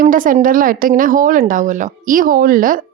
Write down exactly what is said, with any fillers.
ഇതിൻ്റെ സെൻറ്ററിലായിട്ട് ഇങ്ങനെ ഹോൾ ഉണ്ടാവുമല്ലോ, ഈ ഹോളിൽ